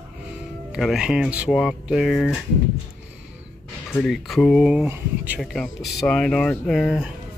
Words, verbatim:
Got a hand swap there. Pretty cool. Check out the side art there.